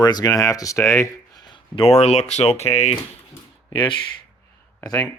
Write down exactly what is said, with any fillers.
where it's going to have to stay. Door looks okay-ish, I think.